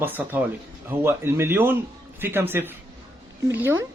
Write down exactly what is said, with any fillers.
بسطها لك. هو المليون في كام صفر؟ مليون